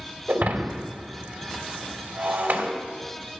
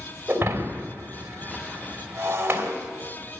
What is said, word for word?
(no speech)